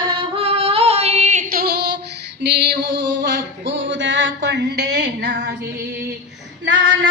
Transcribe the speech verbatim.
ಹೋಯಿತು ನೀವು ಒಪ್ಪುದ ಕೊಂಡೆ ನಾಗಿ ನಾನ